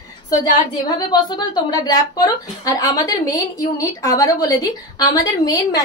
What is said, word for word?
So যার যেভাবে possible তোমরা গ্র্যাব করো। আর আমাদের মেইন ইউনিট আবারও বলে দিই, আমাদের মেইন